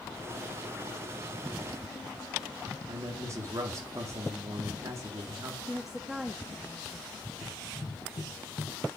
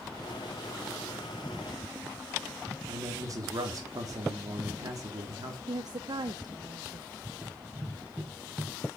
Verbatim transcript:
Missus Russ crossing one passage at the top. What's the guy?